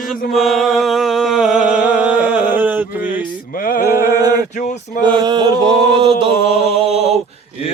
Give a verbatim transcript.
мертвих смертю смерть подав.